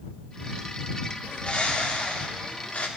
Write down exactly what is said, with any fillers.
(no speech)